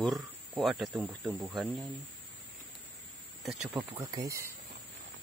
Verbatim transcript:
Kok ada tumbuh-tumbuhannya ini. Kita coba buka guys.